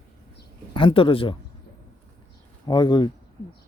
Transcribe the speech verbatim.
안 떨어져. 아, 이거